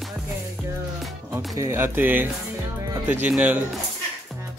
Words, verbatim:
Okay, go. Okay, ate. Ate Janelle.